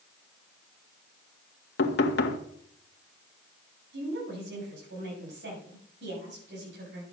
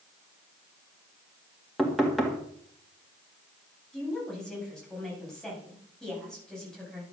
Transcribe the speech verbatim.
Do you know what his interest will make him say? He asked as he took her